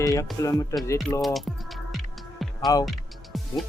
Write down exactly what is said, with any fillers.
એક કિલોમીટર જેટલો આવ